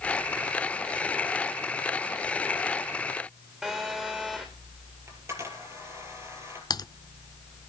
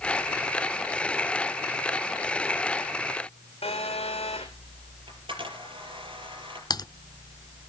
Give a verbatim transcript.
(no speech)